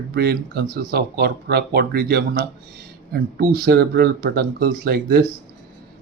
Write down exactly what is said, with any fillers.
brain consists of corpora quadrigemina and two cerebral peduncles like this.